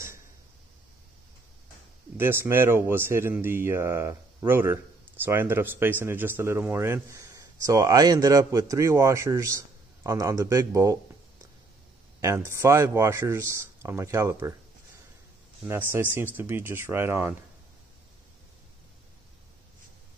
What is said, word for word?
this metal was hitting the uh, rotor, so I ended up spacing it just a little more in. So I ended up with three washers on the, on the big bolt and five washers on my caliper, and that seems to be just right on.